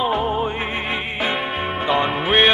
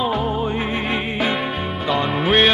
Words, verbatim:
còn nguyên